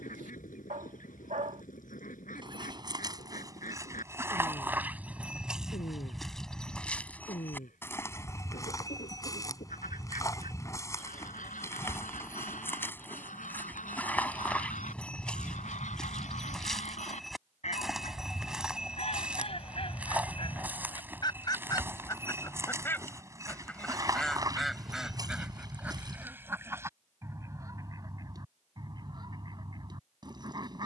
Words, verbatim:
(no speech)